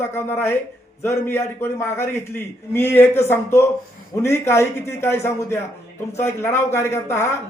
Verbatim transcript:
दाखवणार आहे। जर मी या ठिकाणी माघार घेतली, मी एक सांगतो, कुणी काही किती काय सांगू द्या, तुमचा एक लढाऊ कार्यकर्ता हा